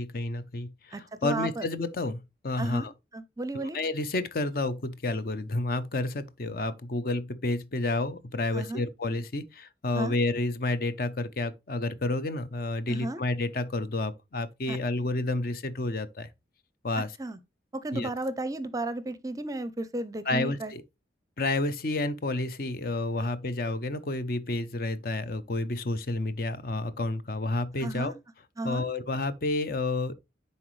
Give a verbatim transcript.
कहीं न कहीं। अच्छा, तो और मैं आप सच बताऊँ अ, हाँ, हाँ, हाँ, हाँ, बोलिए, बोलिए। मैं रीसेट करता हूँ खुद के एल्गोरिदम आप कर सकते हो। आप गूगल पे पेज पे जाओ हाँ, प्राइवेसी हाँ, और पॉलिसी अ, हाँ, वेयर इज़ माय डाटा करके आप अगर करोगे ना अ, डिलीट हाँ, माय डाटा कर दो आप, आपकी हाँ, एल्गोरिदम रीसेट हो जाता है वहाँ से। अच्छा। ओके, दोबारा यस। बताइए, दोबारा रिपीट कीजिए, मैं फिर से देखूँगी try. Privacy privacy and policy अ, वहाँ पे जाओगे ना कोई भी पेज रहता है अ, कोई भी सोशल मीडिया अ, अकाउंट का वहाँ पे हाँ, हाँ, जाओ हाँ, हाँ, और वहाँ पे अ